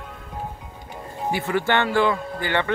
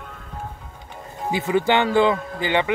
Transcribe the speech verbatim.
disfrutando de la playa.